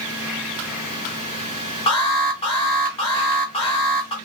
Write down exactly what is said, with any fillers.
(no speech)